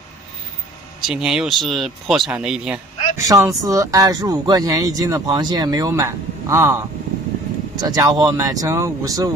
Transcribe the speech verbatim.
今天又是破产的一天。上次二十五块钱一斤的螃蟹没有买啊，这家伙买成五十五。